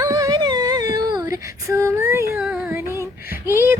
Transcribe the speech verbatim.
ஒரு சுமையானேன்